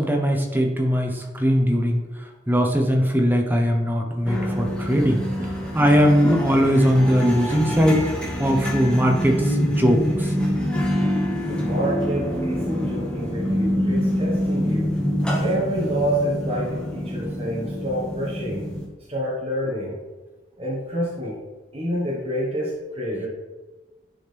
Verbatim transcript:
Sometimes I stare to my screen during losses and feel like I am not made for trading. I am always on the losing side of markets jokes. Market research is testing you. Every loss is like a teacher saying, stop rushing, start learning. And trust me, even the greatest trader